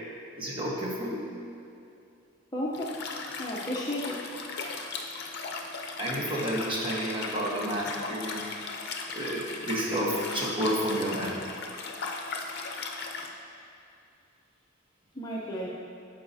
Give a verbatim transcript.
Is it okay for you? Okay, I appreciate it. Thank you for the understanding and for the man who uh, this love support for your man. My pleasure.